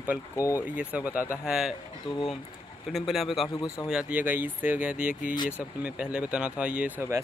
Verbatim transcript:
डिम्पल को ये सब बताता है तो तो डिम्पल यहाँ पे काफ़ी गुस्सा हो जाती है। गाइस कहती है कि ये सब तुम्हें पहले बताना था, ये सब